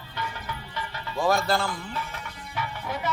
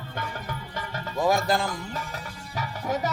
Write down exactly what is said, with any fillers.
Govardhanam